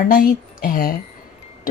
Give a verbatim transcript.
नहीं है